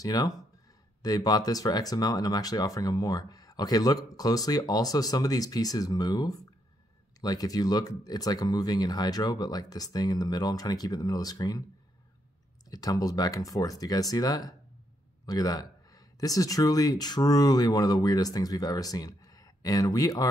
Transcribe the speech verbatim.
you know? They bought this for X amount and I'm actually offering them more. Okay, look closely. Also, some of these pieces move. Like if you look, it's like a moving in hydro, but like this thing in the middle, I'm trying to keep it in the middle of the screen. It tumbles back and forth. Do you guys see that? Look at that. This is truly, truly one of the weirdest things we've ever seen. And we are